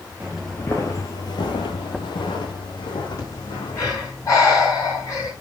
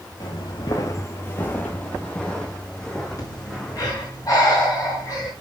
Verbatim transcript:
(no speech)